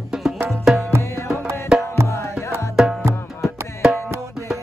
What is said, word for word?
(no speech)